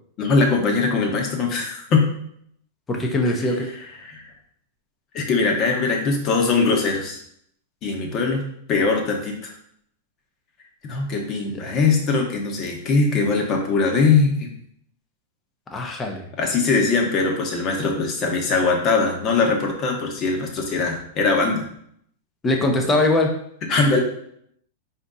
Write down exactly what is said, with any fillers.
No, la compañera con el maestro. ¿Por qué? ¿Qué le decía o qué? Es que mira, acá en Veracruz todos son groseros. Y en mi pueblo, peor tantito. No, que pin maestro, que no sé qué, que vale pa' pura B. Ájale. Así se decían, pero pues el maestro pues también se aguantaba. No la reportaba por si el maestro sí era, era banda. Le contestaba igual. Anda,